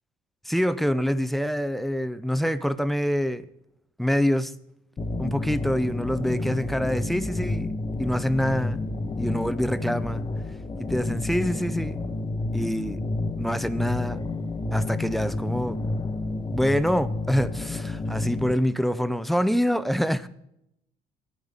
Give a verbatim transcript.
Sí, o que uno les dice, eh, eh, no sé, córtame medios un poquito y uno los ve que hacen cara de sí, sí, sí, y no hacen nada, y uno vuelve y reclama, y te hacen sí, sí, sí, sí, y no hacen nada hasta que ya es como, bueno, así por el micrófono, sonido.